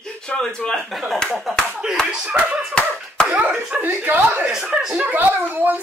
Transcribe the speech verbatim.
Charlotte's Web. Charlotte's Web. Dude, he got it. He got it with one